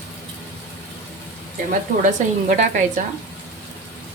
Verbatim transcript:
त्यामध्ये थोडासा हिंग टाकायचा.